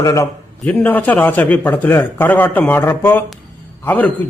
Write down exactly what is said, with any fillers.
என்ன ஆச்சா ராசாபி படத்துல கரகாட்டம் ஆடுறப்போ அவருக்கு